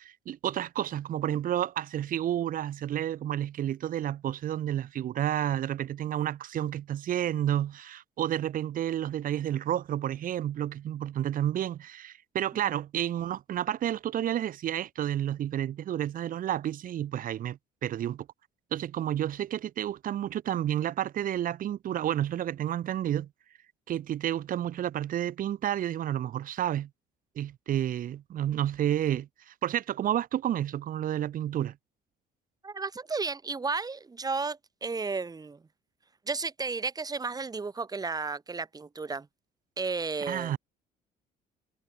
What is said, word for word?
Otras cosas, como por ejemplo hacer figuras, hacerle como el esqueleto de la pose donde la figura de repente tenga una acción que está haciendo, o de repente los detalles del rostro, por ejemplo, que es importante también. Pero claro, en unos- una parte de los tutoriales decía esto de las diferentes durezas de los lápices y pues ahí me perdí un poco. Entonces, como yo sé que a ti te gusta mucho también la parte de la pintura, bueno, eso es lo que tengo entendido, que a ti te gusta mucho la parte de pintar, yo dije, bueno, a lo mejor sabes. Este, no, no sé. Por cierto, ¿cómo vas tú con eso, con lo de la pintura? Eh, Bastante bien. Igual yo, em, yo soy, te diré que soy más del dibujo que la, que la pintura. Eh, Ah,